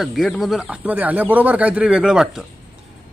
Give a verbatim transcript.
गेटमधून आतमध्ये आल्याबरोबर काहीतरी वेगळं वाटतं.